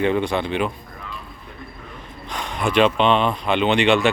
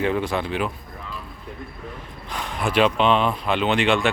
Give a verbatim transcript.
ਸਾਥ ਵੀਰੋ, ਅੱਜ ਆਪਾਂ ਆਲੂਆਂ ਦੀ ਗੱਲ ਤਾਂ